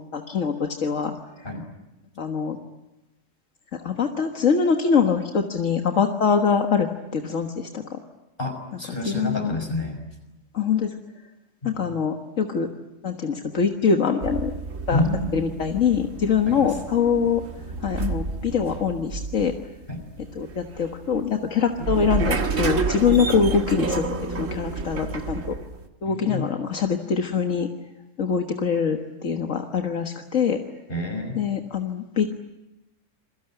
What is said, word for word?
機能としては、はい。あの、アバター、ズームの機能の一つにアバターがあるってご存知でしたか？あ、なんかそれは知らなかったです 今、ね。あ、本当ですか。なんかあの、よく、なんていうんですか、VTuber みたいなのがやってるみたいに、自分のあります。顔を、はい、あの、ビデオはオンにして、はい。えっと、やっておくと、あとキャラクターを選んでおくと、自分のこう動きに沿って、そのキャラクターがこうちゃんと動きながら、まあ、喋ってる風に動いてくれるっていうのがあるらしくて、えで、あの、ビ